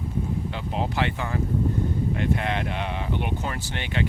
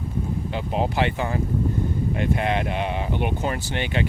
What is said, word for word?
a ball python. I've had uh, a little corn snake I